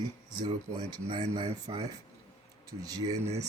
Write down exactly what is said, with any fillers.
zero point nine nine five to G N S